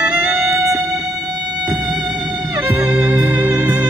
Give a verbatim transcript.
(no speech)